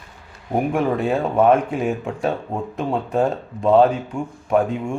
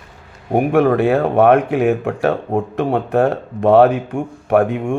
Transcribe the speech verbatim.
உங்களுடைய வாழ்க்கையில் ஏற்பட்ட ஒட்டுமொத்த பாதிப்பு பதிவு